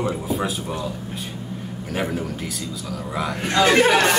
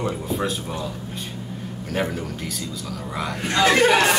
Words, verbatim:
Well, first of all, we never knew when D C was going to arrive. Oh,